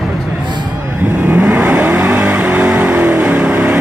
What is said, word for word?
(no speech)